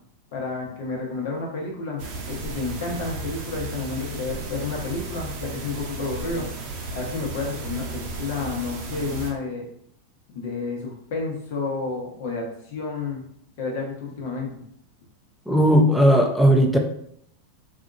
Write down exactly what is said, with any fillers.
para que me recomendaran una película. Es que me encantan las películas, en este momento quería ver una película, ya que es un poquito aburrido. A ver si me puede hacer una película, no sé, una de, de suspenso o de acción que haya visto últimamente. Uh, ah, ahorita.